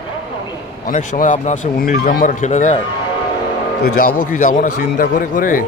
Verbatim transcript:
অনেক সময় আপনার সে উনিশ নম্বরে ঠেলে দেয়, তো যাবো কি যাবো না চিন্তা করে করে